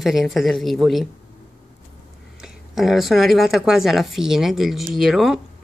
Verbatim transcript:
differenza del Rivoli. Allora, sono arrivata quasi alla fine del giro,